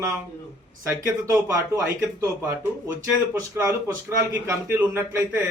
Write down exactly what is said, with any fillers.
సఖ్యతతో పాటు ఐక్యతతో పాటు వచ్చేది పుష్కరాలు పుష్కరాలకి కమిటీలు ఉన్నట్లయితే